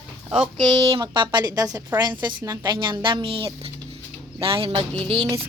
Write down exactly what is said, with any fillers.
Okay, magpapalit daw si Princess ng kanyang damit dahil maglilinis